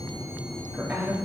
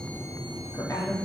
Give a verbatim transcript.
for Adam